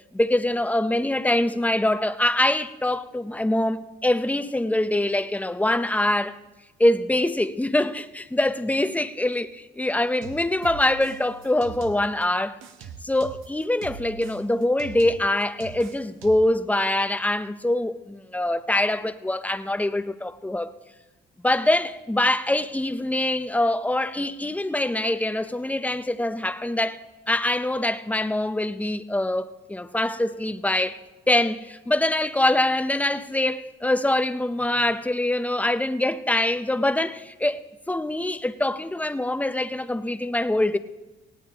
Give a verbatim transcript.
because you know uh, many a times my daughter, I, I talk to my mom every single day, like you know one hour is basic. You know that's basically, I mean, minimum I will talk to her for one hour. So even if, like you know the whole day I it it just goes by and I'm so mm, uh, tied up with work, I'm not able to talk to her. But then by a evening, uh, or e- even by night, you know so many times it has happened that i, I know that my mom will be uh, you know fast asleep by ten, but then I'll call her and then I'll say, uh, sorry mama, actually you know I didn't get time. So but then it, for me, uh, talking to my mom is like you know completing my whole day.